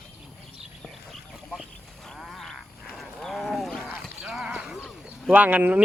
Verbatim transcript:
ว่างกัน